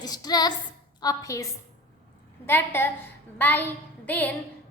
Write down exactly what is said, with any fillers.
registrar's office, that uh, by then